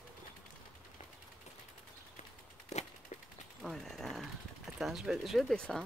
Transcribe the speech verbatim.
Oh là là. Attends, je vais, je vais descendre.